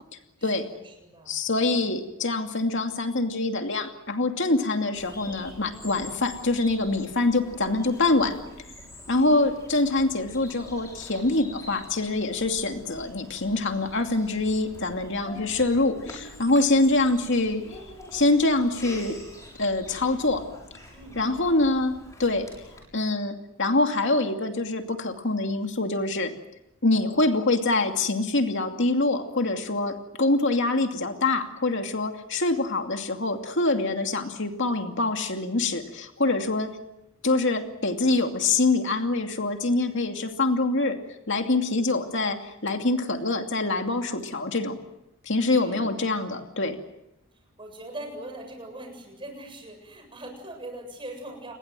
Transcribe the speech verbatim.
对，所以这样分装三分之一的量，然后正餐的时候呢，晚晚饭就是那个米饭就咱们就半碗，然后正餐结束之后，甜品的话其实也是选择你平常的二分之一，咱们这样去摄入，然后先这样去先这样去呃操作，然后呢，对，嗯，然后还有一个就是不可控的因素就是。你会不会在情绪比较低落，或者说工作压力比较大，或者说睡不好的时候，特别的想去暴饮暴食零食，或者说就是给自己有个心理安慰，说今天可以是放纵日，来瓶啤酒，再来瓶可乐，再来包薯条这种，平时有没有这样的？对，我觉得你问的这个问题真的是、呃、特别的切中要